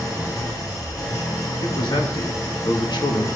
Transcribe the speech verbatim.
It was empty, though the children